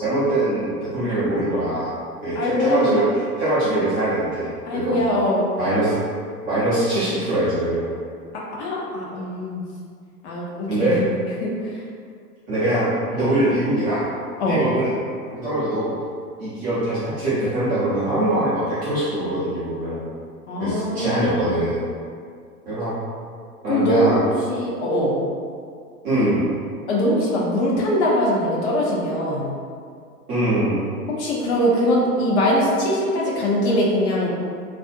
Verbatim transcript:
잘못된 대통령을 고른 거야. 생활, 생활주의를 살아야 되는데. 아이고야. 마이너스, 마이너스 칠십 퍼센트야, 지금. 아, 아, 아, 음. 아, 오케이. 근데, 근데 그냥, 근데 오히려 미국이나, 어. 미국은 떨어져도 이 기업 자체 대단다 그러면 하루 만에 막 백 퍼센트 오르거든, 미국은. 그래서 제한이 아. 없거든. 그래서 그럼 나는 너 그냥, 혹시, 어, 음, 아, 너 혹시 막 물 탄다고 하잖아, 이렇게 떨어지면. 음, 혹시 그러면 그만, 이 마이너스 칠십까지 간 김에 그냥